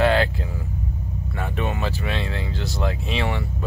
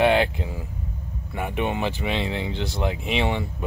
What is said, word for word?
back and not doing much of anything, just like healing. But